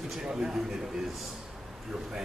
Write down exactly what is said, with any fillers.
Which unit is your plan?